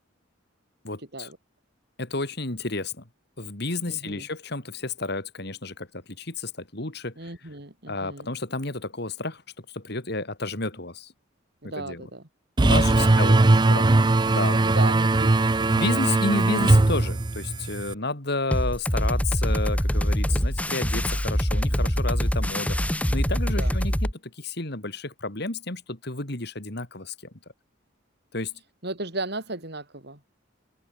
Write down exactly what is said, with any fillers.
Китая, Вот вот. это очень интересно. В бизнесе или Мгм. еще в чем-то все стараются, конечно же, как-то отличиться, стать лучше, Мгм, а, мгм. потому что там нету такого страха, что кто-то придет и отожмет у вас это дело. Да-да-да. У нас же всегда вот да. Да, мгм. В бизнесе и не в бизнесе тоже. То есть, э, надо стараться, как говорится, знаете, приодеться хорошо, у них хорошо развита мода. Но и также еще Да. у них нету таких сильно больших проблем с тем, что ты выглядишь одинаково с кем-то. То есть Но это ж для нас одинаково.